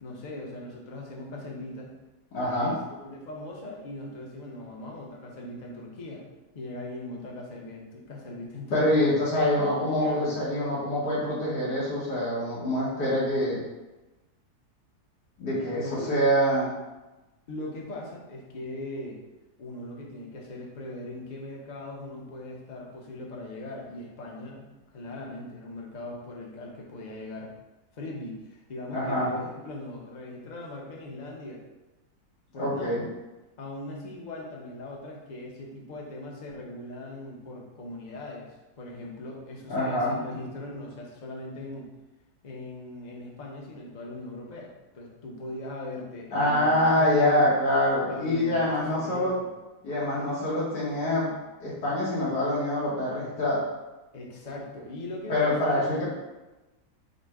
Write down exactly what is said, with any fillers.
no sé, o sea, nosotros hacemos caselita. Ajá. Es famosa y nosotros decimos, no, vamos a montar caselita en Turquía. Y llega ahí y monta caselita en Turquía. Pero y entonces ahí uno, ¿cómo, uno, ¿cómo puede proteger eso? O sea, uno, ¿cómo espera que, de que eso sea...? Lo que pasa es que uno lo que tiene que hacer es prever en qué mercados uno puede estar posible para llegar. Y España, claramente, es un mercado por el que podía llegar Frisbee. Digamos Ajá. que, por ejemplo, no registra la marca en Islandia. Okay. No, aún así, igual, también la otra es que ese tipo de temas se regulan por comunidades. Por ejemplo, eso se hace, el registro no se hace solamente en, en, en España, sino en toda la Unión Europea. Entonces tú podías haberte... Ah, ya, claro. Y además no solo, y además no solo tenía España, sino toda la Unión Europea registrada. Exacto. Y lo que Pero para eso que...